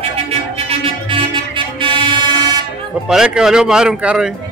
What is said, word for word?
Pues parece que valió madre un carro ahí.